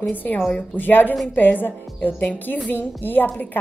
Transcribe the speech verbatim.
cleansing oil, o gel de limpeza, eu tenho que vir e aplicar